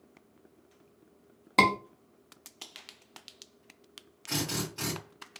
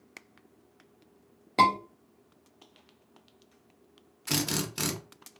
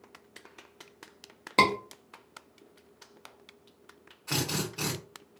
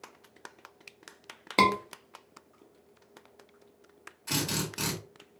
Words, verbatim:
(no speech)